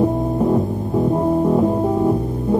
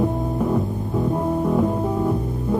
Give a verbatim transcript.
(no speech)